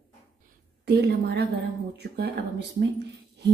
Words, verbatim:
तेल हमारा गर्म हो चुका है। अब हम इसमें